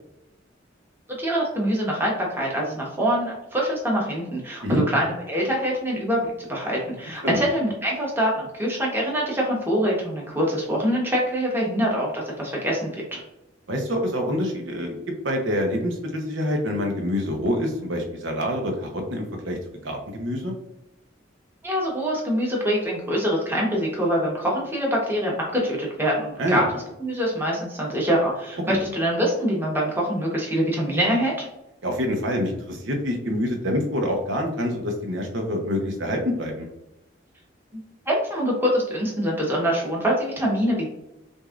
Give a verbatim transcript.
Sortiere das Gemüse nach Haltbarkeit, also nach vorn, Frisches dann nach hinten. Und so Mhm. kleine Behälter helfen, den Überblick zu behalten. Ein Genau. Zettel mit Einkaufsdaten und Kühlschrank erinnert dich auch an Vorräte und ein kurzes Wochenendcheck verhindert auch, dass etwas vergessen wird. Weißt du, ob es auch Unterschiede gibt bei der Lebensmittelsicherheit, wenn man Gemüse roh isst, zum Beispiel Salat oder Karotten im Vergleich zu gegartem Gemüse? Ja, so rohes Gemüse bringt ein größeres Keimrisiko, weil beim Kochen viele Bakterien abgetötet werden. Ah ja, Gartes Gemüse ist meistens dann sicherer. okay. Möchtest du denn wissen, wie man beim Kochen möglichst viele Vitamine erhält? Ja, auf jeden Fall. Mich interessiert, wie ich Gemüse dämpfen oder auch garen kann, sodass die Nährstoffe möglichst erhalten bleiben. Hälften und gekochtes Dünsten sind besonders schonend, weil sie Vitamine wie